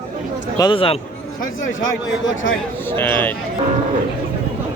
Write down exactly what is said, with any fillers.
কত চান? ষাট।